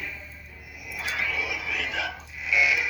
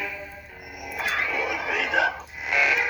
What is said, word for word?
Olvida.